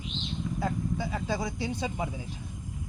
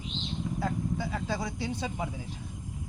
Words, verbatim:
একটা একটা করে তিন সেট মারবেন এটা।